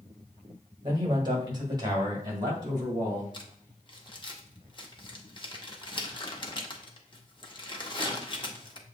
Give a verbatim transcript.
Then he went up into the tower and leapt over wall.